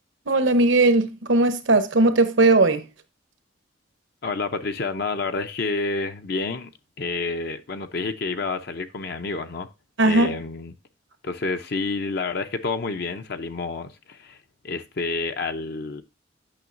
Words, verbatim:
Hola Miguel, ¿cómo estás? ¿Cómo te fue hoy? Hola Patricia, nada, la verdad es que bien. Eh, bueno, te dije que iba a salir con mis amigos, ¿no? Ajá. Em, entonces sí, la verdad es que todo muy bien. Salimos este, al,